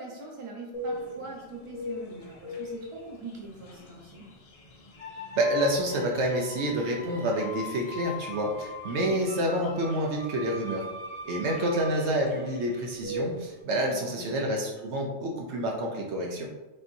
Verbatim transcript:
La science, elle arrive parfois à stopper ces religions. Est-ce que c'est trop compliqué pour l'instant? Bah, la science, elle va quand même essayer de répondre avec des faits clairs, tu vois. Mais ça va un peu moins vite que les rumeurs. Et même quand la NASA elle publie les précisions, bah là, le sensationnel reste souvent beaucoup plus marquant que les corrections.